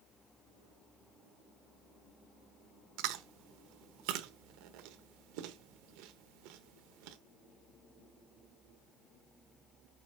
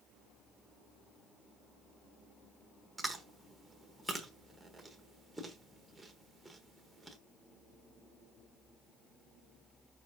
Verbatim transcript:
(no speech)